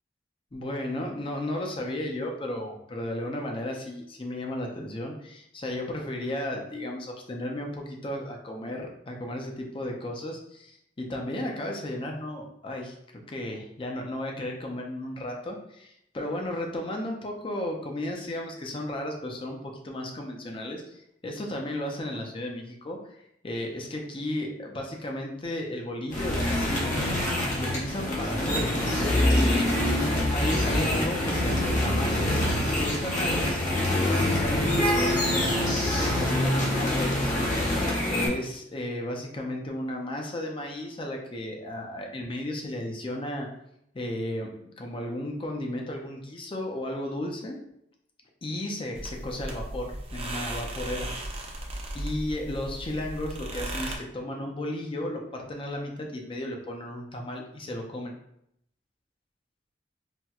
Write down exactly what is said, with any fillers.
Bueno, no, no lo sabía yo, pero, pero de alguna manera sí, sí me llama la atención. O sea, yo preferiría, digamos, abstenerme un poquito a comer, a comer ese tipo de cosas. Y también acabo de desayunar, no, ay, creo que ya no, no voy a querer comer en un rato. Pero bueno, retomando un poco comidas, digamos que son raras, pero son un poquito más convencionales. Esto también lo hacen en la Ciudad de México. Eh, es que aquí básicamente el bolillo lo utilizan para hacer quesos. Hay, hay algo que se hace a base de, de esta madre, que es bolillo, bolillo mexicano. Es eh, básicamente una masa de maíz a la que a- en medio se le adiciona eh, como algún condimento, algún guiso o algo dulce y se, se cose al vapor, en una vaporera. Y los chilangos lo que hacen es que toman un bolillo, lo parten a la mitad y en medio le ponen un tamal y se lo comen.